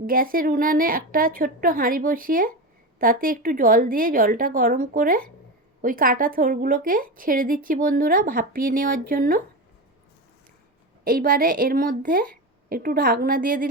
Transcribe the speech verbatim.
গ্যাসের উনানে একটা ছোট্ট হাঁড়ি বসিয়ে তাতে একটু জল দিয়ে জলটা গরম করে ওই কাটা থোড়গুলোকে ছেড়ে দিচ্ছি বন্ধুরা ভাপিয়ে নেওয়ার জন্য। এইবারে এর মধ্যে একটু ঢাকনা দিয়ে দিলাম।